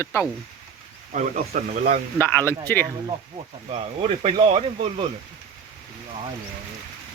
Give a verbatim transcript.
tàu ai vẫn đọc sần là lần đã lần chết đi và ô để phải lo đấy vôn vôn